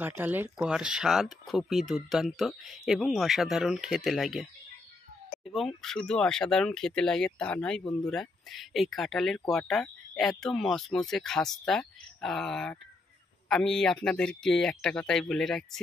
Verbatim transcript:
কাঁঠালের কোয়ার স্বাদ খুবই দুর্দান্ত এবং অসাধারণ খেতে লাগে। এবং শুধু অসাধারণ খেতে লাগে তা নয় বন্ধুরা, এই কাঁঠালের কোয়াটা এত মসমসে খাস্তা। আর আমি আপনাদেরকে একটা কথাই বলে রাখছি,